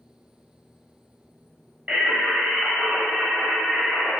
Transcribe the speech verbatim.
(no speech)